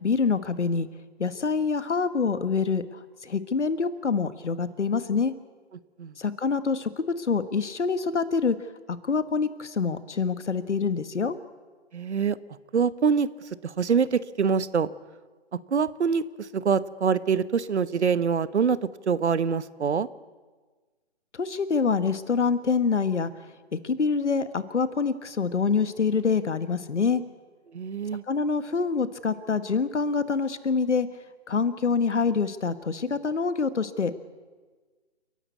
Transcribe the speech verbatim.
ビルの壁に野菜やハーブを植える壁面緑化も広がっていますね。うんうん。魚と植物を一緒に育てるアクアポニックスも注目されているんですよ。へえ、アクアポニックスって初めて聞きました。アクアポニックスが使われている都市の事例にはどんな特徴がありますか？都市ではレストラン店内や駅ビルでアクアポニックスを導入している例がありますね。へえ。魚の糞を使った循環型の仕組みで環境に配慮した都市型農業として